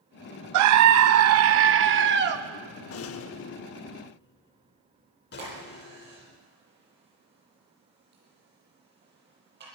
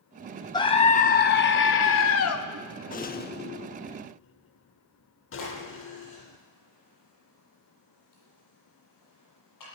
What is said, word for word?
(no speech)